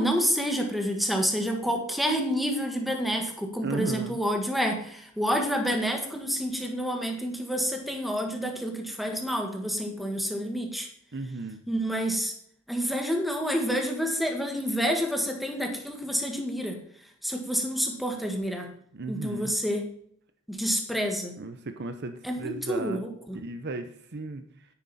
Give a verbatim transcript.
não seja prejudicial, seja qualquer nível de benéfico, como por uhum. exemplo o ódio é. O ódio é benéfico no sentido no momento em que você tem ódio daquilo que te faz mal, então você impõe o seu limite. Uhum. Mas a inveja não, a inveja você, a inveja você tem daquilo que você admira, só que você não suporta admirar, uhum. então você despreza. Você começa a desprezar. É muito louco. E vai sim.